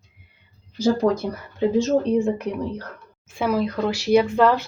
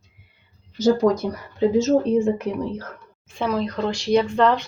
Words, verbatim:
Вже потім прибіжу і закину їх. Все, мої хороші, як завжди.